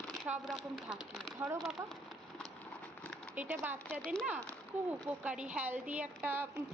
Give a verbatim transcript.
সব রকম থাকে। ধরো বাবা, এটা বাচ্চাদের না খুব উপকারী, হেলদি একটা